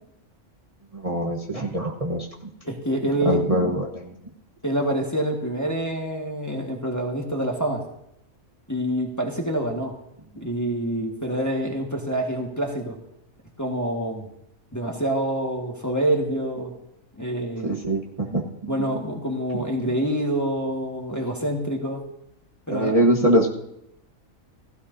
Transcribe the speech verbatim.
No, ese sí no lo conozco. Es que él, Álvaro Vale. él aparecía en el primer eh, el protagonista de la fama y parece que lo ganó. Y, pero es un personaje, es un clásico. Es como demasiado soberbio, Sí, eh, sí. bueno, como engreído, egocéntrico. A mí me Pero gustan los